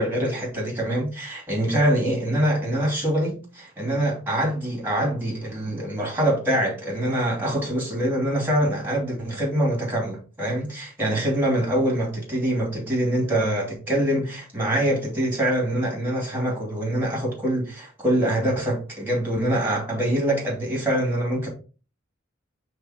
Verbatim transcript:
غير الحتة دي كمان، إن فعلًا إيه، إن أنا إن أنا في شغلي إن أنا أعدّي أعدّي ال المرحلة بتاعة إن أنا آخُد فلوس قليلة، إن أنا فعلًا أقدّم خدمة متكاملة فاهم، يعني خدمة من أول ما بتبتدي ما بتبتدي إن أنت تتكلّم معايا، بتبتدي فعلًا إن أنا إن أنا أفهمك و وإن أنا آخُد كل كل أهدافك جَد، وإن أنا أ أبيّن لك قد إيه فعلًا إن أنا ممكن